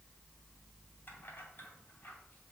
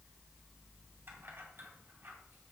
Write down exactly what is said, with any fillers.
(no speech)